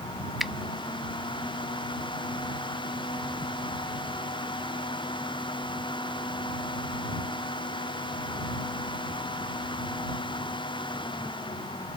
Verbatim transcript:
(no speech)